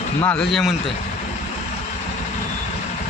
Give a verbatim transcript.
मागं घे म्हणतोय.